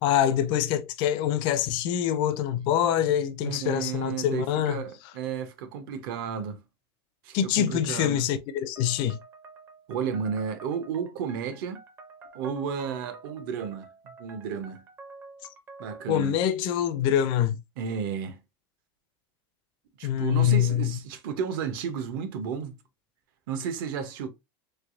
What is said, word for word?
Ah, e depois quer, quer, um quer assistir, o outro não pode, aí tem que esperar esse final de É, daí semana. fica, é, fica complicado. Que Fica tipo de filme complicado. você queria assistir? Olha, mano, é ou, ou comédia ou, ah, ou drama. Um drama. Bacana. Comédia ou drama? É, tipo, não sei se, Hum, se- tipo, tem uns antigos muito bons. Não sei se você já assistiu